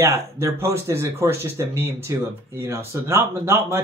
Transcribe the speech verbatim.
Yeah, their post is, of course, just a meme, too, of, you know, so not, not much.